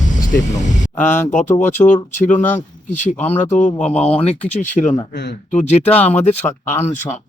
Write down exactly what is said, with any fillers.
Step নেব। গত বছর ছিল না কিছু, আমরা তো অনেক কিছুই ছিল না, তো যেটা আমাদের